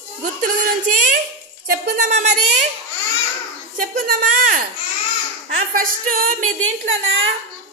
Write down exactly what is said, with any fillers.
గుర్తుల గురించి చెప్పుకుందామా మరి చెప్పుకుందామా ఫస్ట్ మీ దీంట్లోనా